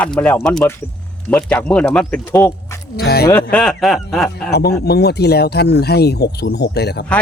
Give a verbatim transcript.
อันมาแล้วมันหมดหมดจากมือน่ะมันเป็นทุกข์ใช่เอาเมื่อเมื่องวดที่แล้วท่านให้หกศูนย์หกเลยเหรอครับ